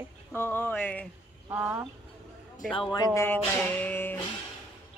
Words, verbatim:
Oo eh. Ha? Tawad eh kay